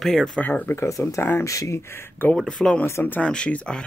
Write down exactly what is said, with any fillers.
prepared for her, because sometimes she go with the flow and sometimes she's out